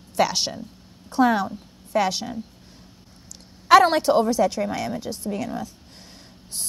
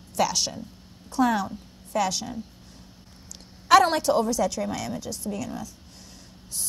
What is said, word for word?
fashion. Clown, fashion. I don't like to oversaturate my images to begin with.